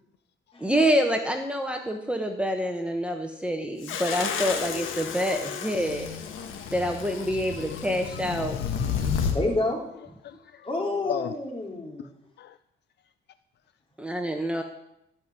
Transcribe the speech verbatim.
Yeah, like I know I could put a bet in in another city, but I felt like if the bet hit, that I wouldn't be able to cash out. There you go. Oh. I didn't know.